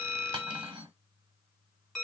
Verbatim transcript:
(no speech)